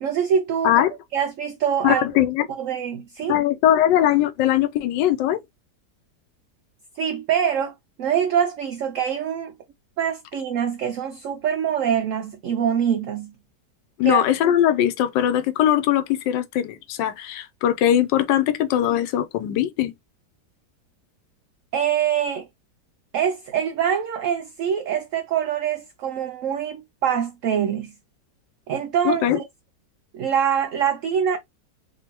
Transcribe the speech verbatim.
No sé si tú Ay, que has visto pero algo tiene, de, sí, eso es del año, del año quinientos, ¿eh? sí, pero no sé si tú has visto que hay un- unas tinas que son súper modernas y bonitas. Que No, esa no la he visto, pero ¿de qué color tú lo quisieras tener? O sea, porque es importante que todo eso combine. eh, es el baño en sí, es de colores como muy pasteles. Ok. Entonces, la, la tina